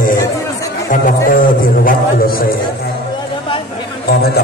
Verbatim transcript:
ท่านดร.ธีรวัฒน์ กุลเสถียรมอบให้กับ